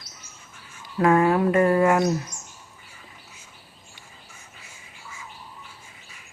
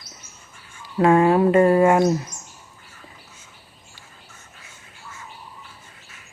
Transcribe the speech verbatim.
น้ำเดือน